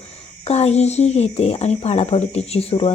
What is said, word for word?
काहीही घेते आणि फाडाफाडीची सुरुवात